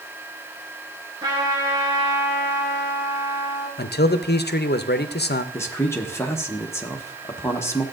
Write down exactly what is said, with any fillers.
Until the peace treaty was ready to sign, this creature fastened itself upon a small